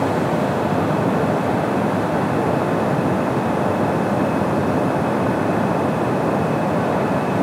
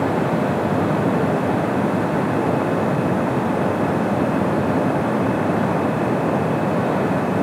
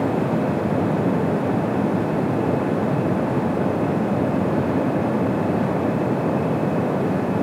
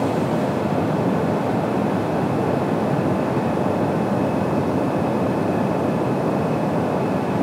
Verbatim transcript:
(no speech)